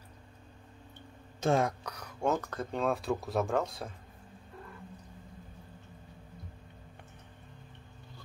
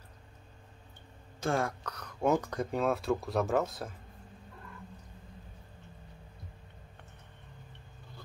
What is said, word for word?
Так, он, как я понимаю, в трубку забрался.